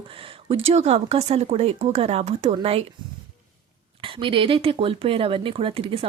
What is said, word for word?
ఉద్యోగ అవకాశాలు కూడా ఎక్కువగా రాబోతూ ఉన్నాయి. మీరు ఏదైతే కోల్పోయారో అవన్నీ కూడా తిరిగి